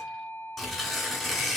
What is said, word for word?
(no speech)